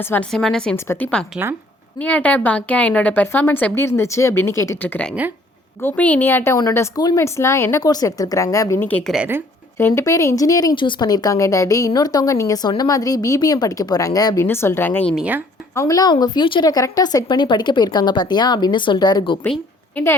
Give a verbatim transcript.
சுவாரஸ்யமான சீன்ஸ் பற்றி பார்க்கலாம். இனியாட்ட பாக்கியா என்னோடய பெர்ஃபார்மன்ஸ் எப்படி இருந்துச்சு அப்படின்னு கேட்டுட்ருக்குறாங்க. கோபி இனியாட்ட உன்னோட ஸ்கூல்மேட்ஸ்லாம் என்ன கோர்ஸ் எடுத்துருக்குறாங்க அப்படின்னு கேட்குறாரு. ரெண்டு பேர் இன்ஜினியரிங் சூஸ் பண்ணியிருக்காங்க டாடி, இன்னொருத்தவங்க நீங்கள் சொன்ன மாதிரி பிபிஎம் படிக்க போகிறாங்க அப்படின்னு சொல்கிறாங்க இனியா. அவங்களாம் அவங்க ஃப்யூச்சரை கரெக்டாக செட் பண்ணி படிக்க போயிருக்காங்க பார்த்தியா அப்படின்னு சொல்கிறாரு கோபி.